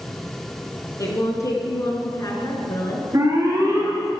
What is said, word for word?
It won't take you long to pack up, really.